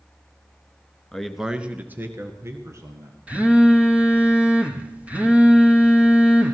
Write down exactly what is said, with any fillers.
I advise you to take out papers on that.